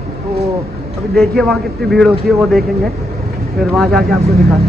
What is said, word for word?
तो अभी देखिए वहाँ कितनी भीड़ होती है वो देखेंगे, फिर वहाँ जाके आपको दिखाते हैं।